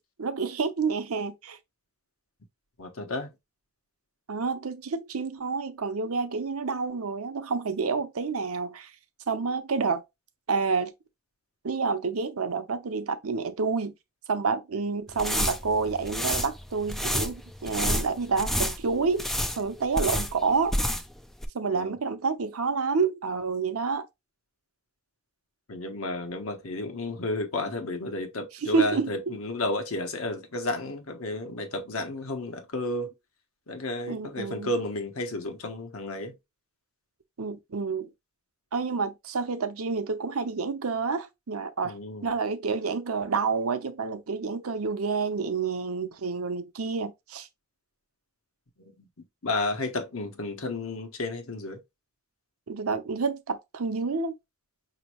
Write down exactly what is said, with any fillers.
Nó ghét nha. Mệt thật á. Ờ, tôi chỉ thích gym thôi, còn yoga kiểu như nó đau người á, tôi không hề dẻo một tí nào. Xong á cái đợt à, lý do tôi ghét là đợt đó tôi đi tập với mẹ tôi, xong bà ừm, xong bà cô dạy em đó bắt tôi kiểu ờ, làm gì ta, đập chuối, xong rồi té lộn cổ, xong rồi làm mấy cái động tác gì khó lắm, ờ vậy đó. Nhưng mà nếu mà thì cũng hơi, hơi quá thật, bởi vì thầy tập yoga thầy lúc đầu á chỉ là sẽ là các giãn các cái bài tập giãn hông, giãn cơ, giãn cái Ừ, các cái phần ừ, cơ mà mình hay sử dụng trong hàng ngày ấy. ừ, ừ. Ờ, nhưng mà sau khi tập gym thì tôi cũng hay đi giãn cơ á, nhưng mà rồi Ừ. nó là cái kiểu giãn cơ đau quá chứ không phải là kiểu giãn cơ yoga nhẹ nhàng thiền rồi này kia. Bà hay tập phần thân trên hay thân dưới? Tôi, tập, tôi thích tập thân dưới lắm.